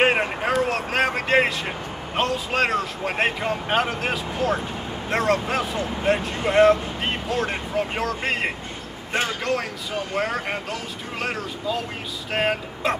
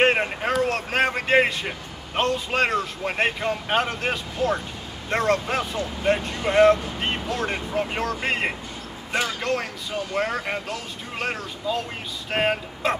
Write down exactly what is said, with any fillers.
An arrow of navigation. Those letters, when they come out of this port, they're a vessel that you have deported from your being. They're going somewhere, and those two letters always stand up.